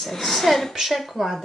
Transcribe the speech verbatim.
Ser przekłada.